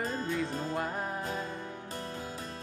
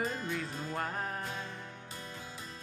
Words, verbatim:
Good reason why.